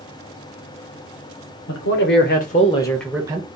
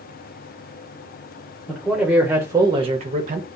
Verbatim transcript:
But Guinevere had full leisure to repent